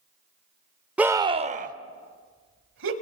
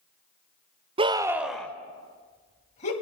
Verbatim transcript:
(no speech)